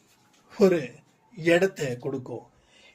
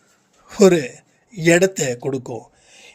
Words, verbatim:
ஒரு இடத்த கொடுக்கும்.